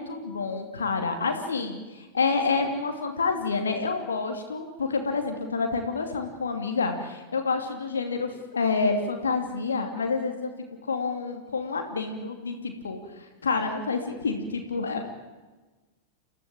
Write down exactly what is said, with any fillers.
muito bom, cara. Assim, é, é uma fantasia, né? Eu gosto, porque, por exemplo, eu estava até conversando com uma amiga, eu gosto do gênero é, fantasia, mas às vezes eu fico com, com um adendo de tipo, cara, não faz sentido, tipo, é,